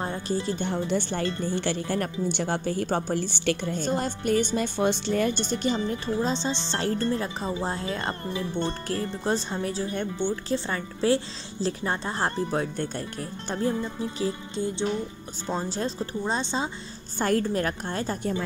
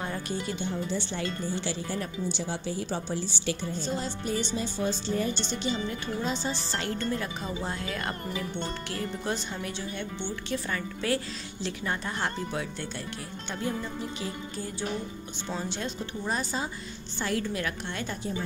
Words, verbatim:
हमारा केक इधर उधर स्लाइड नहीं करेगा एंड अपनी जगह पे ही प्रॉपरली स्टिक रहेगा। सो I have placed my first layer, जिसे कि हमने थोड़ा सा साइड में रखा हुआ है अपने बोर्ड के, बिकॉज हमें जो है बोर्ड के फ्रंट पे लिखना था हैप्पी बर्थडे करके, तभी हमने अपने केक के जो स्पॉन्ज है उसको थोड़ा सा साइड में रखा है ताकि हमारे